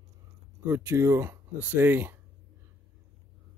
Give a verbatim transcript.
go to, let's say,